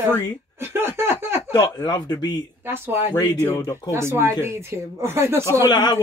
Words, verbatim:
Free. dot love the beat. That's why I radio. Need him. That's why I need him. All right, that's I why feel I like I